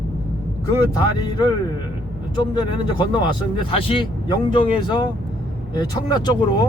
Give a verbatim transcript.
그 다리를 좀 전에는 이제 건너왔었는데 다시 영종에서 청라 쪽으로